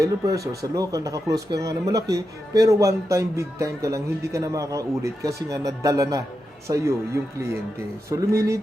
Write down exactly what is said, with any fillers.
developers or sa local, naka-close ka nga na malaki, pero one time, big time ka lang, hindi ka na makakaulit kasi nga nadala na sa iyo yung kliyente. So, lumilit